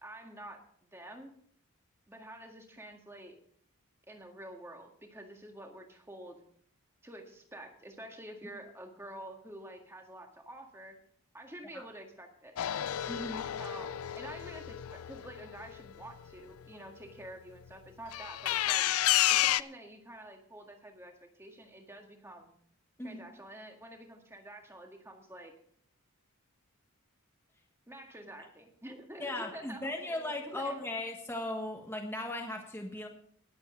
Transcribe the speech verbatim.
I'm not them, but how does this translate in the real world? Because this is what we're told to expect, especially if you're a girl who like has a lot to offer. I shouldn't yeah. be able to expect it. Mm-hmm. And I mean, it's because like a guy should want to, you know, take care of you and stuff. It's not that, but it's like the second that you kind of like hold that type of expectation, it does become transactional. Mm-hmm. And it, when it becomes transactional, it becomes like mattress acting. Yeah, then you're like, okay, so like now I have to be